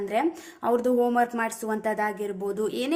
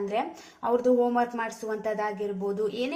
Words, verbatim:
ಅಂದ್ರೆ ಅವ್ರದ್ದು home work ಮಾಡಿಸುವಂತದ್ದಾಗಿರ್ಬೋದು, ಏನೇ